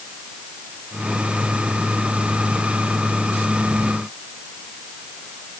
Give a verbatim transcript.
(no speech)